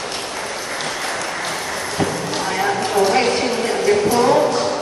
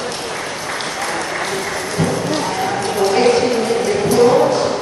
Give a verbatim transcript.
Awaiting report.